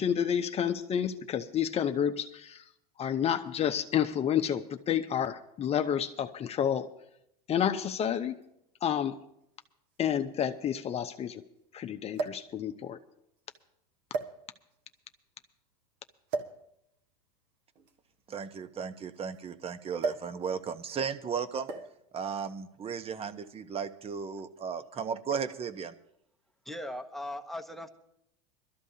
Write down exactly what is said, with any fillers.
into these kinds of things, because these kind of groups are not just influential, but they are levers of control in our society, um, and that these philosophies are pretty dangerous moving forward. Thank you, thank you, thank you, thank you, Aleph, and welcome. Saint, welcome. Um, raise your hand if you'd like to uh, come up. Go ahead, Fabian. Yeah, uh, as an